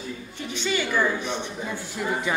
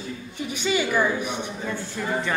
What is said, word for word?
Did you see a ghost? Never see the